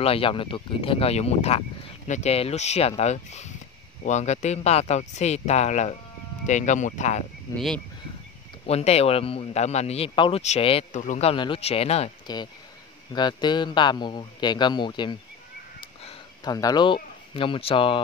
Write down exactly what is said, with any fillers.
lời dòng này tôi cứ thêm cái dùng một thằng nó chơi lúc xuyên tới uống cái tên ba tàu xe ta là chơi cái một thằng như vấn đề là một đợt mà như bao lúc trẻ tụi luôn câu là lúc trẻ nữa chơi cái tên ba một chơi cái một chơi thằng ta lúc nhau một trò